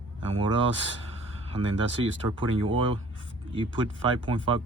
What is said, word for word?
And what else? And then that's it. You start putting your oil. You put five point five